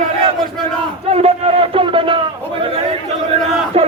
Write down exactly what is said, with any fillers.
চলবে না চলবে না চলবে না